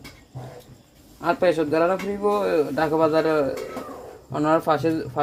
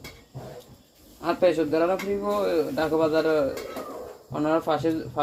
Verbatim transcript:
আর পেশকদারা ফ্রিব ঢাকা বাজার ওনার পাশে